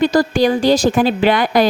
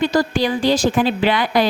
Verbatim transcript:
পরিকল্পিত তেল দিয়ে সেখানে